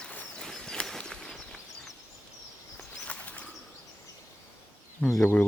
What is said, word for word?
З'явилося